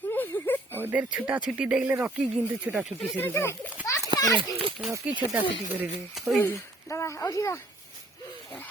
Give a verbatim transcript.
ওদের ছুটাছুটি দেখলে রকি কিন্তু ছুটাছুটি শুরু করে, রকি ছোটাছুটি করবে। ওই যে দাদা